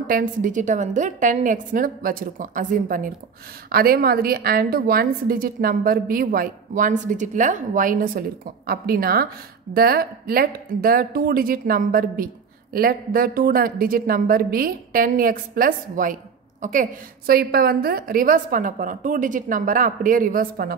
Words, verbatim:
Tense டிஜிட்டை வந்து ten எக்ஸ்னு வச்சுருக்கோம், அசியூம் பண்ணியிருக்கோம். அதே மாதிரி and once digit number B Y, once டிஜிட்டில் ஒய்னு சொல்லியிருக்கோம். அப்படின்னா த let the two digit number B, let the two digit number B ten X plus Y. Okay, so இப்போ வந்து ரிவர்ஸ் பண்ண போகிறோம், டூ டிஜிட் நம்பரை அப்படியே ரிவர்ஸ் பண்ண